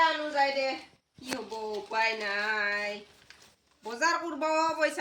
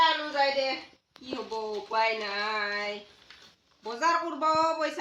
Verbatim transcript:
যায় দে কি হব উপায় নাই বজাৰ করব পয়সা